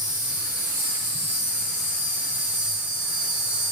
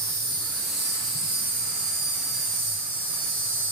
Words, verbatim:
(no speech)